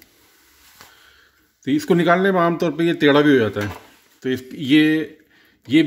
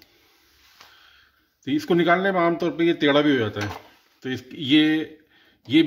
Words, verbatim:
तो इसको निकालने में आमतौर पे ये टेढ़ा भी हो जाता है। तो इस ये ये